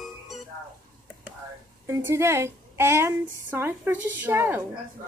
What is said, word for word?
And today, and Sonic versus Shadow.